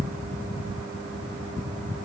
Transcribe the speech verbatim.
(no speech)